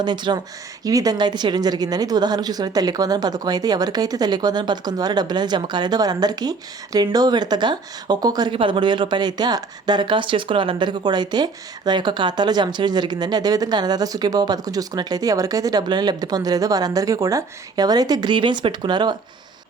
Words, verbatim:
అందించడం ఈ విధంగా అయితే చేయడం జరిగిందని. ఉదాహరణకు చూసుకుని తల్లికి వందనం పథకం అయితే ఎవరికైతే తల్లికి వందనం పథకం ద్వారా డబ్బులు అనేది జమ కాలేదో వారందరికీ రెండో విడతగా ఒక్కొక్కరికి పదమూడు వేల రూపాయలు అయితే దరఖాస్తు చేసుకున్న వాళ్ళందరికీ కూడా అయితే దాని యొక్క ఖాతాలో జమ చేయడం జరిగిందండి. అదేవిధంగా అన్నదాత సుఖీభావ పథకం చూసుకున్నట్లయితే ఎవరికైతే డబ్బులని లబ్ధి పొందలేదో వారందరికీ కూడా ఎవరైతే గ్రీవెన్స్ పెట్టుకున్నారో